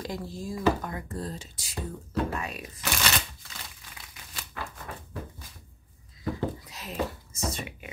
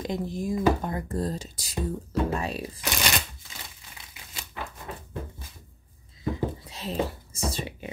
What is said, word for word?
and you are good to life. Okay, this is right here.